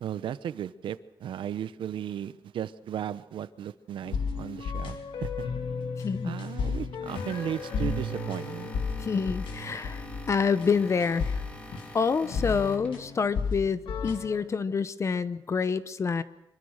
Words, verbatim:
Well, that's a good tip. Uh, I usually just grab what looks nice on the shelf, uh, which often leads to disappointment. I've been there. Also, start with easier to understand grapes like